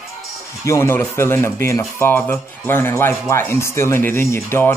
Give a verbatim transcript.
You don't know the feeling of being a father, learning life while instilling it in your daughter.